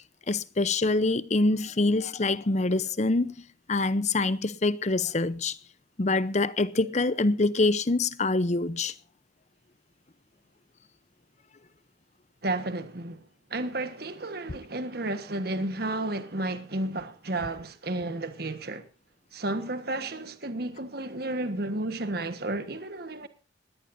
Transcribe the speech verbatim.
especially in fields like medicine and scientific research. But the ethical implications are huge. Definitely. I'm particularly interested in how it might impact jobs in the future. Some professions could be completely revolutionized or even eliminated.